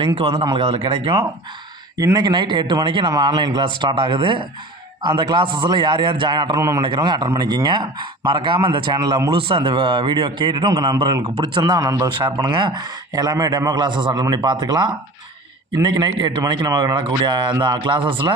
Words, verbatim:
Link வந்து நம்மளுக்கு அதில் கிடைக்கும். இன்றைக்கி நைட் எட்டு மணிக்கு நம்ம ஆன்லைன் கிளாஸ் ஸ்டார்ட் ஆகுது. அந்த கிளாஸஸில் யார் யார் ஜாயின் அட்டன் பண்ணணும்னு நினைக்கிறவங்க அட்டன் பண்ணிக்கிங்க. மறக்காமல் இந்த சேனலில் முழுசாக அந்த வீடியோ கேட்டுட்டு உங்கள் நண்பர்களுக்கு பிடிச்சிருந்தா உங்கள் நண்பர்கள் ஷேர் பண்ணுங்கள். எல்லாமே டெமோ கிளாஸஸ் அட்டன் பண்ணி பார்த்துக்கலாம். இன்றைக்கி நைட் எட்டு மணிக்கு நமக்கு நடக்கக்கூடிய அந்த கிளாஸஸில்